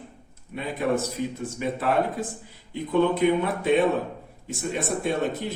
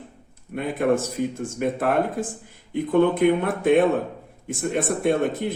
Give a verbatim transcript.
né, aquelas fitas metálicas, e coloquei uma tela. Essa tela aqui,